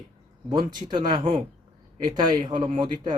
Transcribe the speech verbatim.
বঞ্চিত না হোক, এটাই হলো মোদিতার